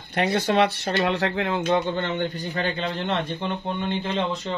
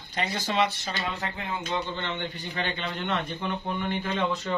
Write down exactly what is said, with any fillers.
Thank you so much. সকলে ভালো থাকবেন এবং দোয়া করবেন আমাদের ফিশিং ফাইটার ক্লাবের জন্য। আর যে কোনো পণ্য নিতে হলে অবশ্যই